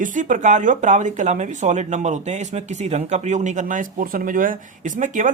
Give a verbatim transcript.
इसी प्रकार जो है प्रावधिक कला में भी सॉलिड नंबर होते हैं, इसमें किसी रंग का प्रयोग नहीं करना है इस पोर्शन में जो है, इसमें केवल